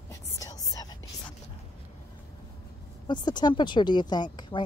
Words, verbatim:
It's still seventy something. What's the temperature, do you think, right